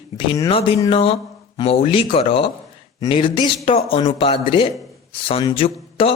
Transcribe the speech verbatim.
ଭିନ୍ନ ଭିନ୍ନ ମୌଳିକର ନିର୍ଦ୍ଦିଷ୍ଟ ଅନୁପାତରେ ସଂଯୁକ୍ତ